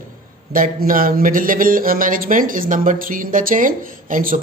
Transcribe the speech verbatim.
That uh, middle level uh, management is number three in the chain, and super